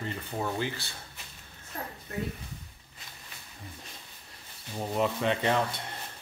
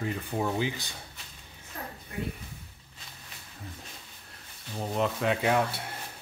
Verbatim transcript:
three to four weeks. Great. And we'll walk back out.